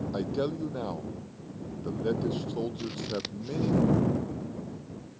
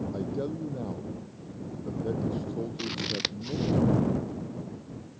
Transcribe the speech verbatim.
I tell you now, the Lettish soldiers have many